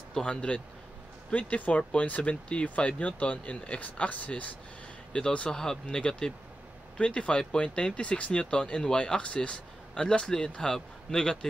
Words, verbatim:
two hundred twenty-four point seven five newton in x-axis. It also have negative twenty-five point nine six newton in y-axis, and lastly it have negative